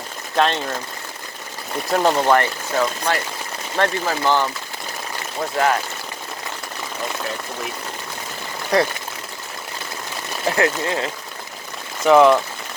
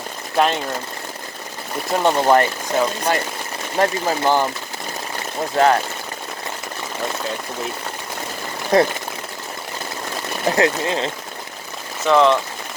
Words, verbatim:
dining room. They turned on the light, so it might, might be my mom. What's that? Okay, it's a leak. So,